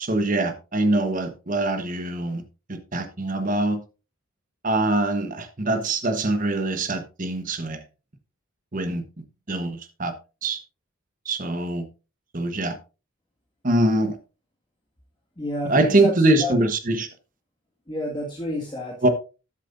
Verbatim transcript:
So yeah, I know what what are you you talking about, and that's that's a really sad things when when those happens. So so yeah, mm, Yeah, I I think think that's today's that, conversation. yeah, that's really sad.